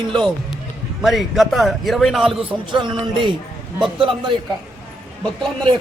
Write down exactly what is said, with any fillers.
లో మరి గత ఇరవై నాలుగు సంవత్సరాల నుండి భక్తులందరి యొక్క భక్తులందరి